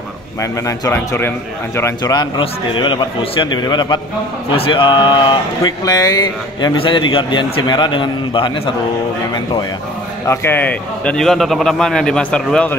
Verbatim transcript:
Main-main hancur-hancurin, hancur-hancuran, terus tiba-tiba dapat fusion, tiba-tiba dapat fusion uh, quick play yang bisa jadi Guardian Chimera dengan bahannya satu memento ya. Oke, okay. Dan juga untuk teman-teman yang di Master Duel